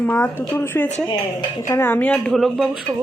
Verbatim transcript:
মা তুতুল শুয়েছে, এখানে আমি আর ঢোলক বাবু শোবো।